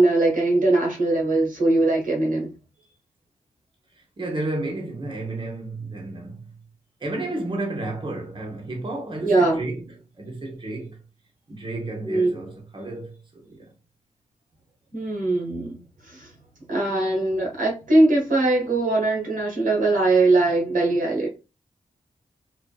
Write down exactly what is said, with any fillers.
uh, like an international level, so you like Eminem. Yeah, there were many things. uh, Eminem, then uh, Eminem is more of a rapper. Um, hip hop, I just said Yeah. Drake. I just said Drake. Drake, and there's Hmm. also Khaled. So yeah. Hmm. And I think if I go on an international level, I like Billie Eilish.